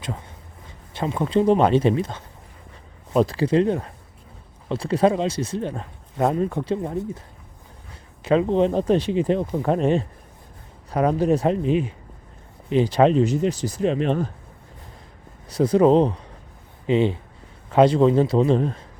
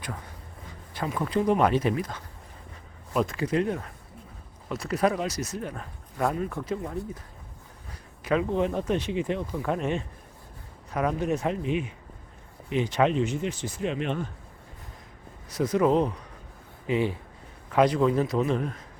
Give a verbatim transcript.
참 걱정도 많이 됩니다. 어떻게 되려나, 어떻게 살아갈 수 있으려나 라는 걱정 많입니다. 결국은 어떤 식이 되었건 간에 사람들의 삶이 잘 유지될 수 있으려면 스스로 가지고 있는 돈을